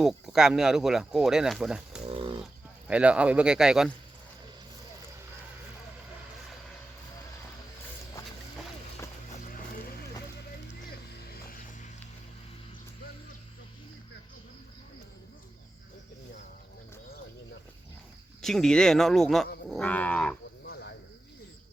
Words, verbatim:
ลูกกล้ามเนื้อทุกคนละโก้ได้นะคนนะไปแล้วเอาไปเบิ่งใกล้ๆก่อนชิงดีได้เนาะลูกเนาะ